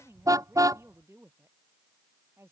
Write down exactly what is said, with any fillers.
having no great deal to do with it. As